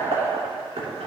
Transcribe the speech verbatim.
(no speech)